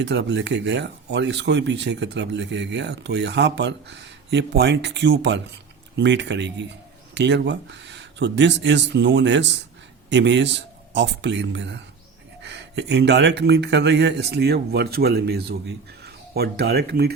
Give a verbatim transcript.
की तरफ लेके गया और इसको भी पीछे की तरफ लेके गया, तो यहाँ पर ये पॉइंट Q पर मीट करेगी। क्लियर हुआ? So this is known as image of plane mirror. ये इनडायरेक्ट मीट कर रही है इसलिए वर्चुअल इमेज होगी, और डायरेक्ट मीट